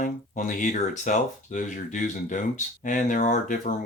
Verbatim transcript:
on the heater itself. Those are your do's and don'ts. And there are different